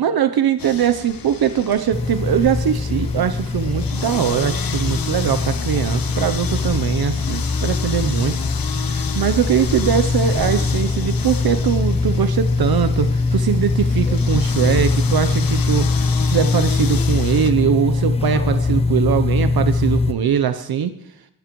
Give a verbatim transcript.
Mano, eu queria entender assim, por que tu gosta de tipo, eu já assisti, eu acho o filme muito da hora, acho o filme muito legal pra criança, pra adulto também, assim, pra entender muito. Mas eu queria entender essa a essência de por que tu, tu gosta tanto, tu se identifica com o Shrek, tu acha que tu é parecido com ele, ou seu pai é parecido com ele, ou alguém é parecido com ele, assim.